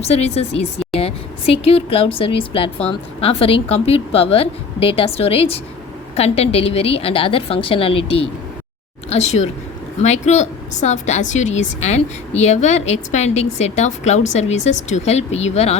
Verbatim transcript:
Services is a secure cloud service platform offering compute power, data storage, content delivery, and other functionality. Azure. Microsoft Azure is an ever-expanding set of cloud services to help your